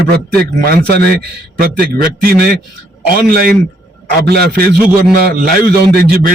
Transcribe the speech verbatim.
प्रत्येक माणसाने प्रत्येक व्यक्तीने ऑनलाईन आपल्या फेसबुकवरनं लाईव्ह जाऊन त्यांची भेट